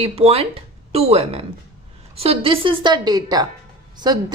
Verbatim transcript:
three point two millimeters. So this is the data. So